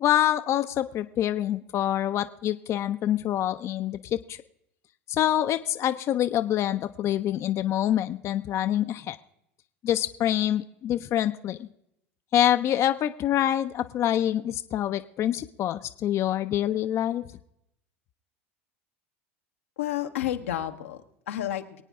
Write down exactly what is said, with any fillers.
while also preparing for what you can control in the future. So it's actually a blend of living in the moment and planning ahead, just framed differently. Have you ever tried applying Stoic principles to your daily life? Well, I double. I like